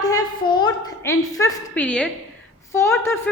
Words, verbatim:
है fourth and fifth period. Fourth और